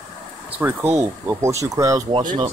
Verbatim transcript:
It's pretty cool. Little horseshoe crabs washing up.